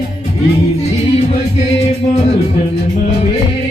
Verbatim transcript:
ಈ ಜೀವಕ್ಕೆ ಮರು ಜನ್ಮವೇ